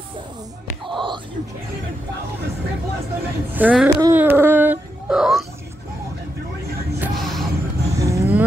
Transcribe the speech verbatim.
Oh, you can't even follow the simplest of instructions.